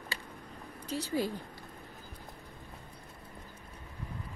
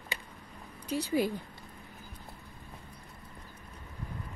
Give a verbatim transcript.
This way.